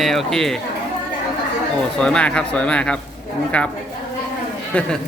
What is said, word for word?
โอเคโอ้สวยมากครับสวยมากครับครับ